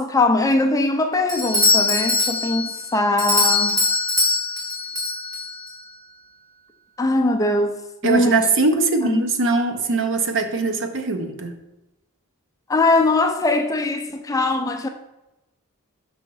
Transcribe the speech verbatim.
Calma, eu ainda tenho uma pergunta, né? Deixa eu pensar. Ai, meu Deus. Eu vou te dar cinco segundos, senão, senão você vai perder sua pergunta. Ai, eu não aceito isso. Calma, deixa eu